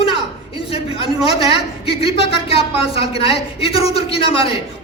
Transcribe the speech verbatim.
इनसे अनुरोध है कि कृपया करके आप पांच साल गिनाए, इधर उधर की ना मारे।